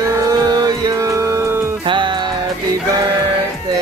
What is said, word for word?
to you. Happy birthday.